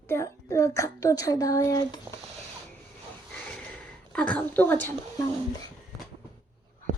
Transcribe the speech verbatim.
내가 각도 잘 나와야 돼. 아, 각도가 잘 안 나오는데.